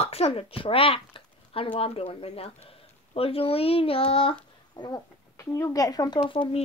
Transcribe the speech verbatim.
rocks on the track. I don't know what I'm doing right now. Rosalina, I don't, can you get something for me?